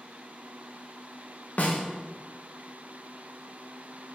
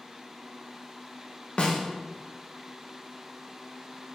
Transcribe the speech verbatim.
(no speech)